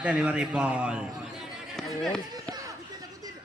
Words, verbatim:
Delivery ball.